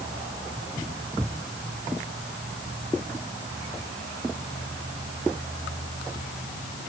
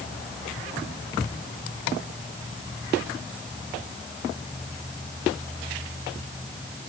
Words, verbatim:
(no speech)